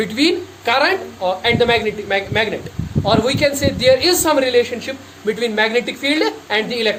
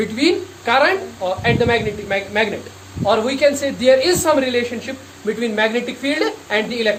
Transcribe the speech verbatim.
between current or and the magnetic mag magnet, or we can say there is some relationship between magnetic field and the electric